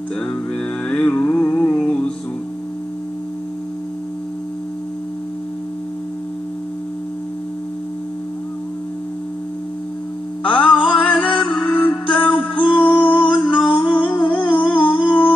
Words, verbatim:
أولم تكن